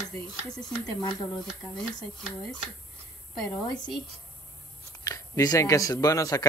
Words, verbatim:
De que se siente mal, dolor de cabeza y todo eso. Pero hoy sí. Dicen que es bueno sacar